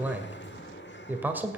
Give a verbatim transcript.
Ouais. Il n'y a pas de son.